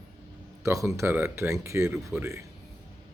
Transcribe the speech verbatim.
তখন তারা ট্যাঙ্কের উপরে